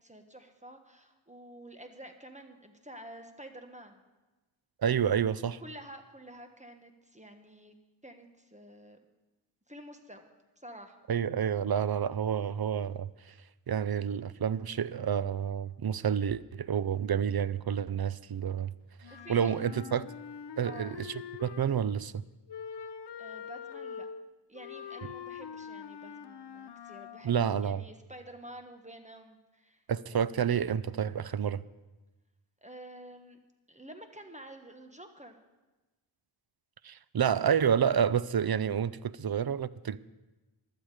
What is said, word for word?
تحفة، والأجزاء كمان بتاع سبايدر مان ايوه ايوه صح. كلها كلها كانت يعني كانت آه، في المستوى بصراحة. ايوه ايوه، لا لا لا، هو هو يعني الافلام شيء آه، مسلي وجميل يعني لكل الناس ل- ولو وفي انت اتفرجت آه، آه، شفت باتمان ولا لسه؟ آه، باتمان لا، يعني انا ما بحبش يعني باتمان كثير، بحب لا لا، يعني سبايدر مان وفينوم. اتفرجت عليه امتى طيب اخر مرة؟ أم، لما كان مع الجوكر. لا ايوه، لا بس يعني وانت كنت صغيرة ولا كنت